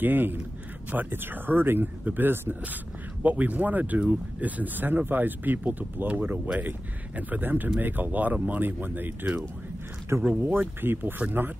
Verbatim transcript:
gain, but it's hurting the business. What we want to do is incentivize people to blow it away and for them to make a lot of money when they do. To reward people for not